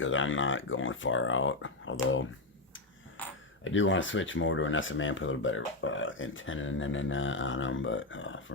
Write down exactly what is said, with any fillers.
because I'm not going far out. Although I do want to switch more to an S M A and put a little better uh, antenna on them, but uh, for